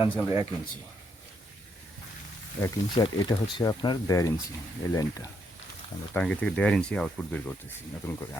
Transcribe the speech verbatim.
এক ইঞ্চি এক ইঞ্চি আর এটা হচ্ছে আপনার দেড় ইঞ্চি। এই লাইনটা আমরা টাঙ্কি থেকে দেড় ইঞ্চি আউটপুট বের করতেছি নতুন করে।